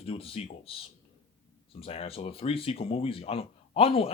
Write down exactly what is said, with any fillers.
to do with the sequels. You know what I'm saying? So the three sequel movies, I know, I know